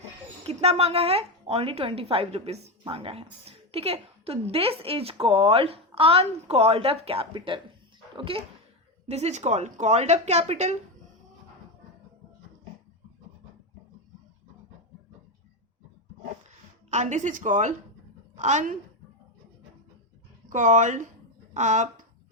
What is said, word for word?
कितना मांगा है, ओनली ट्वेंटी फाइव रुपीज मांगा है, ठीक है। तो this is called uncalled up capital, okay, this is called called up capital, and this is called uncalled up